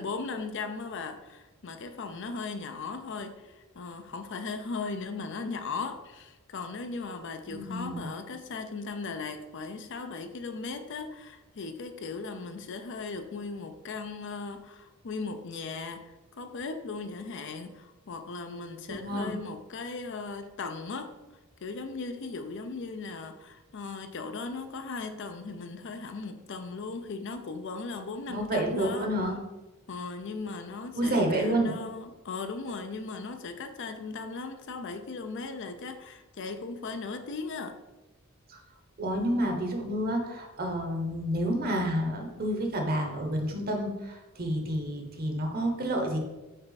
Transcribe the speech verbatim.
bốn năm trăm á bà, mà cái phòng nó hơi nhỏ thôi, ờ, không phải hơi hơi nữa mà nó nhỏ. Còn nếu như mà bà chịu khó mà ở cách xa trung tâm Đà Lạt khoảng sáu bảy ki lô mét á, thì cái kiểu là mình sẽ thuê được nguyên một căn, uh, nguyên một nhà có bếp luôn chẳng hạn, hoặc là mình sẽ thuê một cái uh, tầng á, kiểu giống như thí dụ giống như là uh, chỗ đó nó có hai tầng thì mình thuê hẳn một tầng luôn, thì nó cũng vẫn là bốn năm trăm đó. Ờ, nhưng mà nó Ui, sẽ rẻ vậy luôn. Đó, ờ đúng rồi, nhưng mà nó sẽ cách xa trung tâm lắm, sáu bảy ki lô mét là chắc chạy cũng phải nửa tiếng á. Ủa nhưng mà ví dụ như uh, nếu mà tôi với cả bà ở gần trung tâm thì thì thì nó có cái lợi gì?